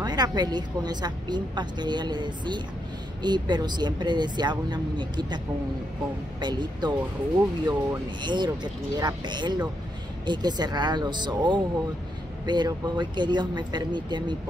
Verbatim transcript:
No era feliz con esas pimpas que ella le decía, y, pero siempre deseaba una muñequita con, con pelito rubio, negro, que tuviera pelo y que cerrara los ojos. Pero pues hoy que Dios me permite a mí